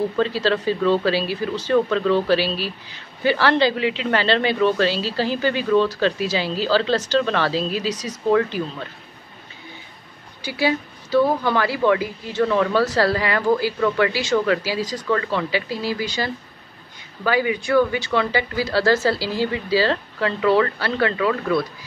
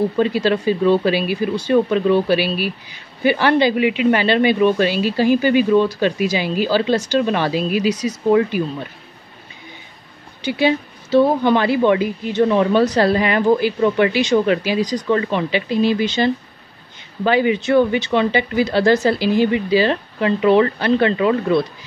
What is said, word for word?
ऊपर की तरफ फिर ग्रो करेंगी, फिर उससे ऊपर ग्रो करेंगी, फिर अनरेगुलेटेड मैनर में ग्रो करेंगी, कहीं पे भी ग्रोथ करती जाएंगी और क्लस्टर बना देंगी। This is called tumour. ठीक है, तो हमारी बॉडी की जो नॉर्मल सेल हैं वो एक प्रॉपर्टी शो करती हैं, this is called contact inhibition, bye विर्च्यू of which contact with other cell inhibit there controlled uncontrolled growth.